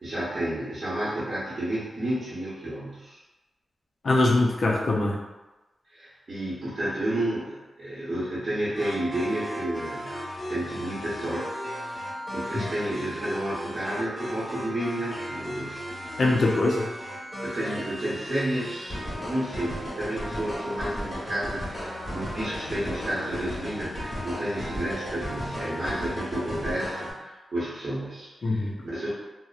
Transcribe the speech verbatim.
Já tem, já marca praticamente quinhentos mil quilómetros. Andas muito de carro também. E, portanto, eu não, eu, eu tenho até a ideia que tenho tido muita sorte, porque eles, têm, eles andam a rodar por volta do meio milhão de quilómetros. É muita coisa. Eu tenho, eu tenho férias, não sei, também sou, sou mais indicado no que diz respeito aos carros de gasolina, não tenho assim grandes preferências, é mais aquilo que acontece com as pessoas. Uhum. Mas eu,